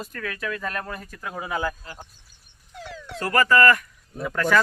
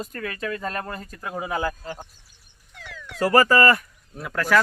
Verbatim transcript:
गोष्टी वेळच्या वेळी झाल्यामुळे हे चित्र घडून आलं. सोबत प्रशांत